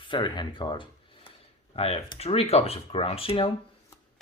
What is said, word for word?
Very handy card. I have three copies of Ground Sinnoh.